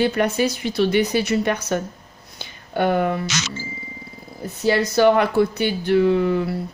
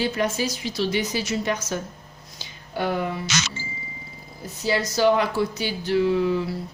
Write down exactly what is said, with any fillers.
déplacée suite au décès d'une personne. Euh, si elle sort à côté de